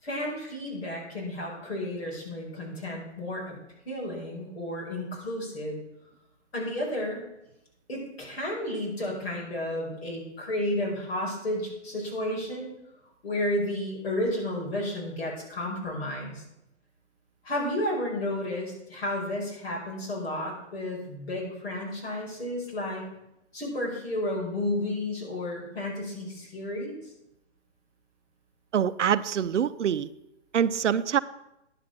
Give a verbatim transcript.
Fan feedback can help creators make content more appealing or inclusive. On the other, it can lead to a kind of a creative hostage situation where the original vision gets compromised. Have you ever noticed how this happens a lot with big franchises like superhero movies or fantasy series? Oh, absolutely. And sometimes